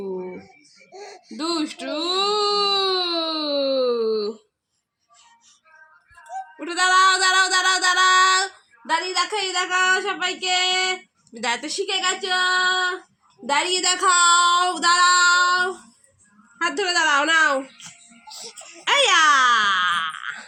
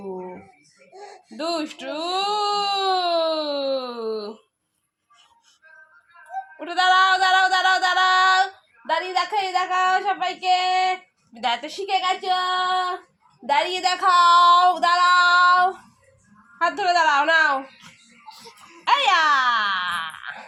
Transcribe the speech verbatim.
দুষ্টু উঠে দাঁড়াও দাঁড়াও দাঁড়াও দাঁড়াও দাঁড়িয়ে দেখাই দেখাও সবাইকে দাঁড়াতে শিখে গেছো দাঁড়িয়ে দেখাও দাঁড়াও হাত ধরে দাঁড়াও নাও আয়া